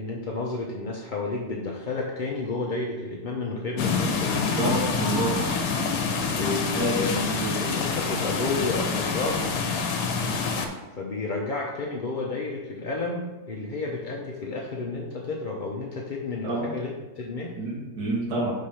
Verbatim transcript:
إن أنت نظرة الناس حواليك بتدخّلك تاني جوّه دايرة الإدمان من غير ما تحس إن هو تبقى جوّه الأضرار، فبيرجّعك تاني جوّه دايرة الألم اللي هي بتأدّي في الآخر إن أنت تضرب أو إن أنت تدمن الحاجة آه. اللي أنت بتدمنها. إمم، إمم، طبعًا.